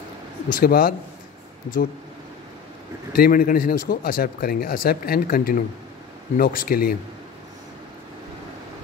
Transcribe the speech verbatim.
उसके बाद जो टर्म एंड कंडीशन है उसको एक्सेप्ट करेंगे, एक्सेप्ट एंड कंटिन्यू नोक्स के लिए।